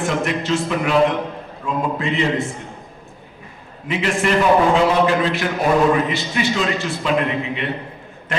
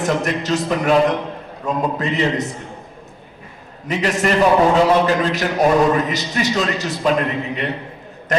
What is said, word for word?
Subject choose பண்றாங்க ரொம்ப பெரிய ரிஸ்க். நீங்க சேஃபா போகாம கன்விக்ஷன் ஒரு ஹிஸ்டரி ஸ்டோரி சூஸ் பண்ணிருக்கீங்க.